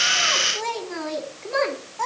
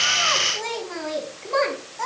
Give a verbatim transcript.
Wait, Molly. Come on.